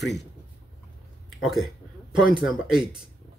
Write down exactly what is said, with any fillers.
free. Okay, point number eight.